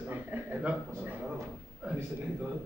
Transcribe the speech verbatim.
Enggak, ini sedih itu.